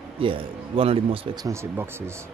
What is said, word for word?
Yeah, one of the most expensive boxes.